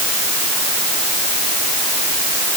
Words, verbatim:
(no speech)